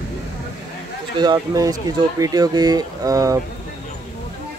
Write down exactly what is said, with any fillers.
उसके साथ में इसकी जो पीटीओ की